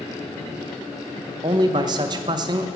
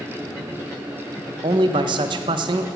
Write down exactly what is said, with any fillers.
Only by such fussing